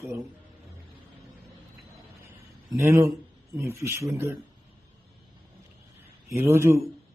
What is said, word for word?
నేను మీ ఫిష్ వెంకట్. ఈరోజు